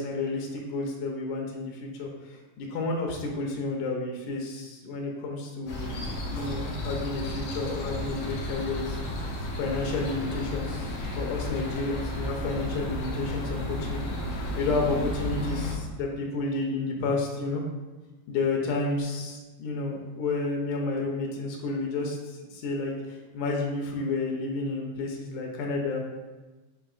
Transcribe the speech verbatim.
and realistic goals that we want in the future. The common obstacles, you know, that we face when it comes to, you know, having a future or having a great career is financial limitations. For us Nigerians, we have financial limitations, unfortunately. We don't have opportunities that people did in the past, you know. There are times, you know, where me and my roommates in school, we just say, like, imagine if we were living in places like Canada,